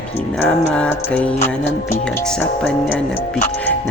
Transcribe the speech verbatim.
Pinamakayan ng bihag sa pananabik.